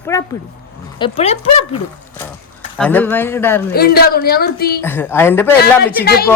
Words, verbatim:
എപ്പോഴെപ്പോഴും ഇടാറുണ്ട്. അതിന്റെ പേരിൽ അമ്മച്ചിക്ക്